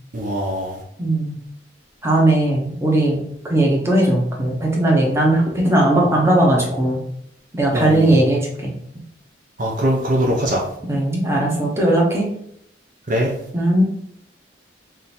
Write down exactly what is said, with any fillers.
와. 음. 다음에 우리 그 얘기 또 해줘. 그 베트남 얘기. 나는 베트남 안, 가- 안 가봐가지고 내가 발리 네. 얘기해줄게. 아, 그러, 그러도록 하자. 네, 알았어. 또 연락해. 그래. 응.